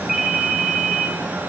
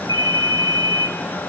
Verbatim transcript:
(no speech)